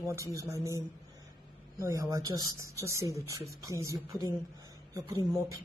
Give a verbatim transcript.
want to use my name. No, Yawa, just just say the truth, please. You're putting you're putting more people